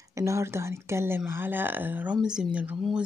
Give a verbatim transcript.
النهاردة هنتكلم على رمز من الرموز